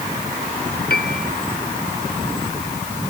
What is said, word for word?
(no speech)